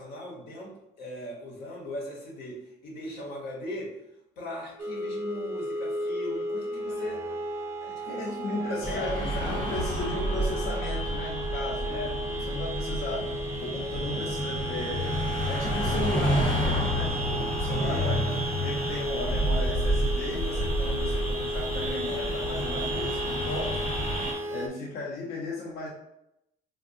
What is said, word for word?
Dentro, é, usando o S S D e deixa um H D para arquivos de música, filme, coisa que você não precisa, não precisa de um processamento, né, no caso, né? Você não vai precisar, o computador não precisa de, é tipo um celular, né? O celular vai, ele tem uma memória S S D e você pode você colocar para a memória para fazer uma música, pronto, ele fica ali, beleza, mas